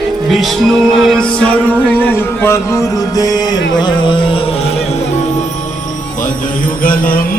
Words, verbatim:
Vishnu Swaroop Gurudev पदयुगलम्